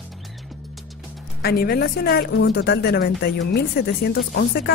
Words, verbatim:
A nivel nacional hubo un total de noventa y un mil setecientos once casos